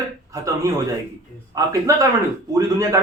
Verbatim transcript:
खत्म ही हो जाएगी। आप कितना कार्बन, पूरी दुनिया